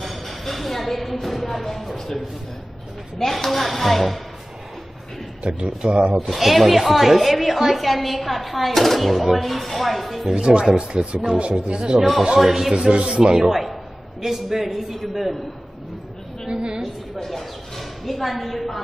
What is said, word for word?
Tak to to Every oil, every oil can make hot Thai. Olive oil. Nie wiedziałem, że tam jest tyle cukru. Myślałem, że to jest zdrowe. Patrzcie, że to jest ryż z mango. This burn, easy to burn. Easy to burn, yes. This one